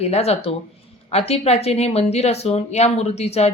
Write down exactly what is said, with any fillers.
केला जातो. अतिप्राचीन हे मंदिर असून या मूर्तीचा